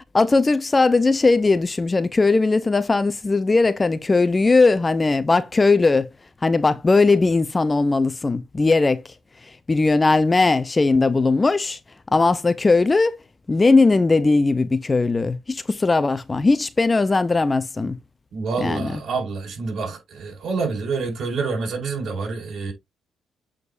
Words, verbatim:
Atatürk sadece şey diye düşünmüş, hani köylü milletin efendisidir diyerek, hani köylüyü, hani bak köylü, hani bak böyle bir insan olmalısın diyerek bir yönelme şeyinde bulunmuş. Ama aslında köylü Lenin'in dediği gibi bir köylü. Hiç kusura bakma, hiç beni özendiremezsin yani. Vallahi abla şimdi bak, e, olabilir öyle köylüler var. Mesela bizim de var. E,